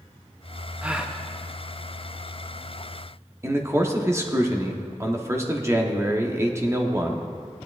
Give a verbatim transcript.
In the course of his scrutiny, on the first of January eighteen oh one,